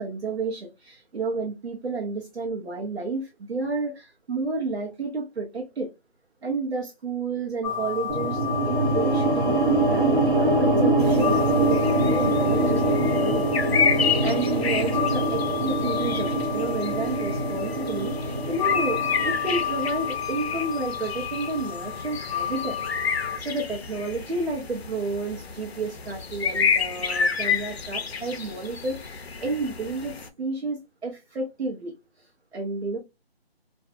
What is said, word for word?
conservation. You know, when people understand wildlife, they are more likely to protect it. And the schools and colleges, you know, they should include practical conservation activities there, not just the theory. And they also protect ecotourism. You know, when done responsibly, you know, it can provide income while protecting the natural habitats. So the technology like the drones, G P S tracking, and uh, camera traps help monitor endangered species effectively. And you know,